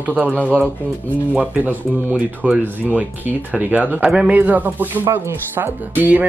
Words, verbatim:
Tô trabalhando agora com um, apenas um monitorzinho aqui, tá ligado? A minha mesa ela tá um pouquinho bagunçada e a minha